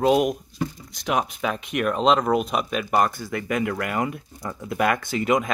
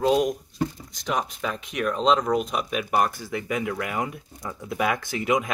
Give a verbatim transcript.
roll stops back here. A lot of roll top bed boxes, they bend around uh, the back, so you don't have